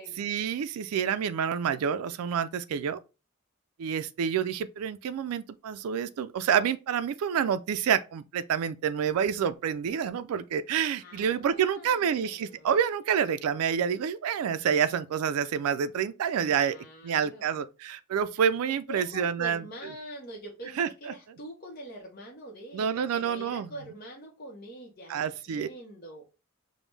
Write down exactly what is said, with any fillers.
Sí, sí, sí, era mi hermano el mayor, o sea, uno antes que yo. Y, este, yo dije: "¿Pero en qué momento pasó esto?". O sea, a mí para mí fue una noticia completamente nueva y sorprendida, ¿no? Porque y le digo: "¿Y por qué nunca me dijiste?". Ujú. Obvio, nunca le reclamé a ella, digo: "Y bueno, o sea, ya son cosas de hace más de treinta años, ya, eh, ni al Claro. caso". Pero fue muy Yo como tu impresionante. hermano, yo pensé que eras tú con el hermano de No, ella, no, no, que no, era no. tu hermano con ella, Así e entiendo.